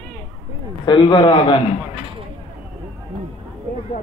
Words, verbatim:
Selvaraghavan